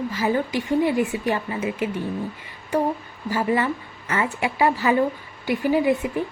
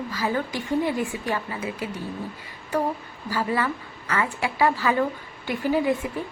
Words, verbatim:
ভালো টিফিনের রেসিপি আপনাদেরকে দিইনি, তো ভাবলাম আজ একটা ভালো টিফিনের রেসিপি